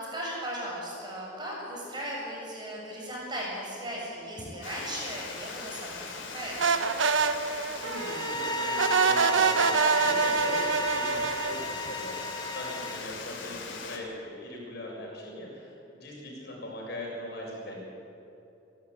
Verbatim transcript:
Скажи, пожалуйста, как выстраиваете горизонтальные связи, если раньше не было совместных проектов? Раньше, например, совместные проекты и регулярное общение действительно помогает наладить доверие.